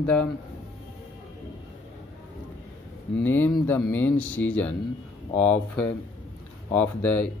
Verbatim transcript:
The name the main season of of the